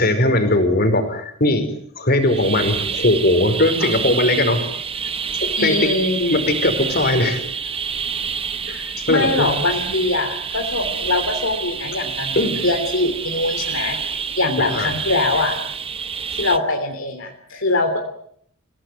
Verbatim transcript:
เซฟให้มันดูมันบอกนี่ให้ดูของมันโอ้โหด้วยสิงคโปร์มันเล็กกันเนาะแม่งติ๊กมันติ๊กเกือบทุกซอยเลยไม่หรอกบางทีอ่ะก็โชคเราก็โชคดีนะอย่างการเป็นเพื่อนที่อยู่ที่นู่นใช่ไหมอย่างแบบครั้งที่แล้วอ่ะที่เราไปกันเองอ่ะคือเรา